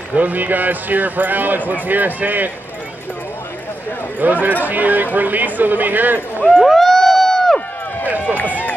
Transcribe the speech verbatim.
Those of you guys cheering for Alex, let's hear it, say it. Those that are cheering for Lisa, let me hear it. Woo!